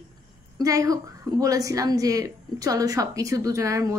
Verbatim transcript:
যাই হোক, বলেছিলাম যে চলো সবকিছু দুজনের